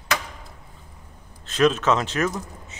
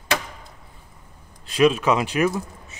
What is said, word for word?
Cheiro de carro antigo.